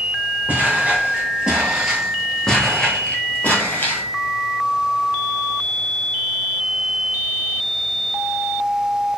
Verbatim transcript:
(no speech)